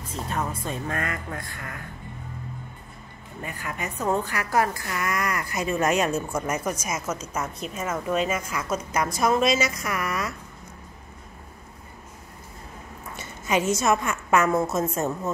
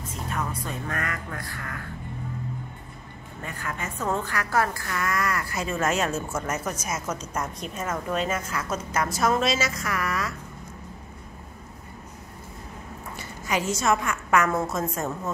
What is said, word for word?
สีทองสวยมากนะคะเห็นไหมคะแพ็คส่งลูกค้าก่อนค่ะใครดูแล้วอย่าลืมกดไลค์กดแชร์กดติดตามคลิปให้เราด้วยนะคะกดติดตามช่องด้วยนะคะใครที่ชอบปลามงคลเสริม